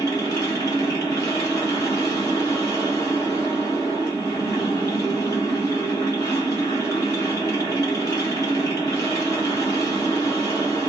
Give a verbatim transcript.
(no speech)